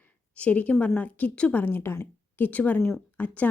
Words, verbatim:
ശരിക്കും പറഞ്ഞാൽ കിച്ചു പറഞ്ഞിട്ടാണ്. കിച്ചു പറഞ്ഞു, അച്ഛാ